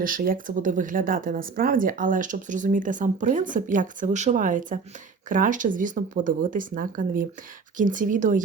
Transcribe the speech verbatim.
як це буде виглядати насправді, але щоб зрозуміти сам принцип, як це вишивається, краще, звісно, подивитись на канві. В кінці відео